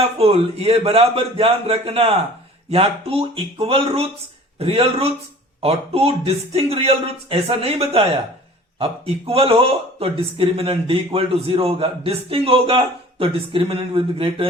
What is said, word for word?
Full, ये बराबर ध्यान रखना, यहाँ two equal roots real roots और टू डिस्टिंक्ट रियल रूट्स ऐसा नहीं बताया। अब इक्वल हो तो discriminant D equal to zero होगा, डिस्टिंक्ट होगा तो डिस्क्रिमिनेंट विल बी ग्रेटर